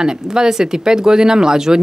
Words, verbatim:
dvadeset pet godina mlađu od